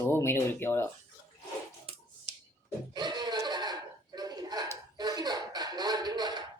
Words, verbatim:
ဟိုမင်းတို့ပြောတော့